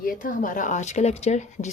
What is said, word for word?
ये था हमारा आज का लेक्चर जिस